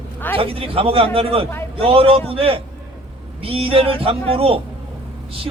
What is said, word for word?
자기들이 감옥에 안 가는 건 여러분의 미래를 담보로